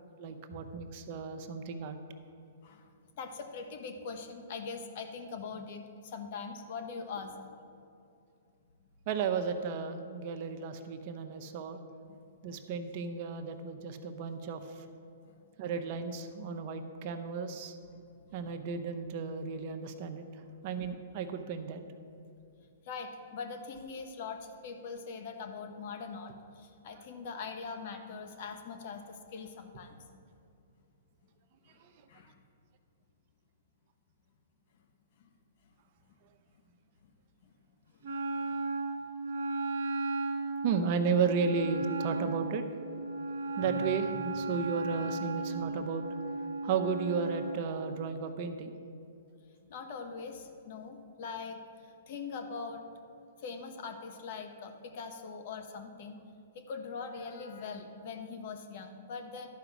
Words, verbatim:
Like what makes uh, something art? That's a pretty big question. I guess I think about it sometimes. What do you ask? Well, I was at a gallery last weekend and I saw this painting uh, that was just a bunch of red lines on a white canvas, and I didn't uh, really understand it. I mean, I could paint that. Right, but the thing is, lots of people say that about modern art. I think the idea matters as much as the skill sometimes. Hmm, I never really thought about it that way. So you are uh, saying it's not about how good you are at uh, drawing or painting. Not always, no. Like, think about famous artists like uh, Picasso or something. He could draw really well when he was young, but then